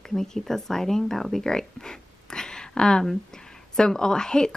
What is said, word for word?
Can we keep this lighting? That would be great. Um, so I hate